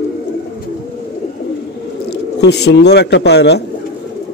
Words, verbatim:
খুব সুন্দর একটা পায়রা।